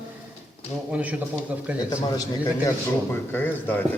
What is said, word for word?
Ну, он еще дополнительно в коллекции. Это марочный коньяк группы КС, да, это